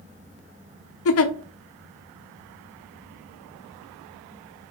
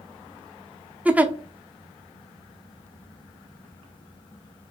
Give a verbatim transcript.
(no speech)